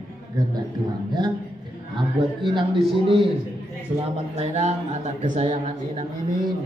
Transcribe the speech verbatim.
kehendak Tuhan ya. Nah, buat Inang di sini, selamat Inang, anak kesayangan Inang ini.